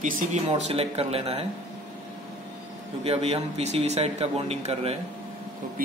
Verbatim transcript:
PCB mode select कर लेना है, क्योंकि अभी हम पीसीबी साइड का बॉन्डिंग कर रहे हैं। तो